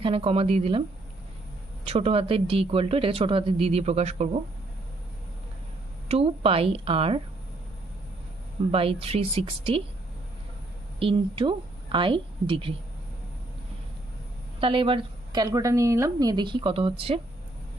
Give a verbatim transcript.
এখানে কমা দিয়ে দিলাম, ছোট হাতে ডি ইকুয়াল টু, এটাকে ছোট হাতে ডি দিয়ে প্রকাশ করব, two pi R by three sixty into I degree. তাহলে এবার ক্যালকুলেটর নিয়ে নিলাম, নিয়ে দেখি কত হচ্ছে।